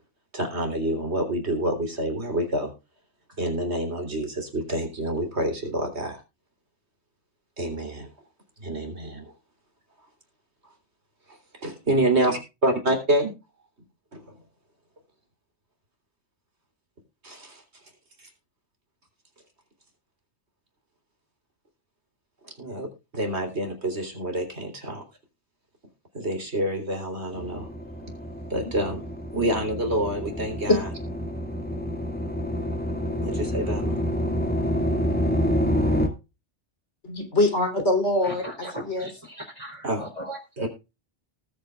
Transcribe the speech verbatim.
to honor you in what we do, what we say, where we go. In the name of Jesus, we thank you and we praise you, Lord God. Amen and amen. Any announcement for Monday? Well, they might be in a position where they can't talk. I think Sherry, Val, I don't know. But um, we honor the Lord. We thank God. What'd you say, Val? We honor the Lord. I said yes. Oh.